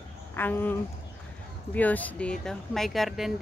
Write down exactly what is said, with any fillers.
ang views dito. May garden